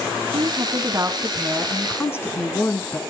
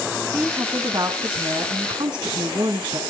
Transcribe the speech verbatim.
He had figured out the pair and constantly warned them.